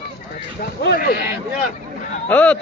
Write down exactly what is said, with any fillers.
Oh,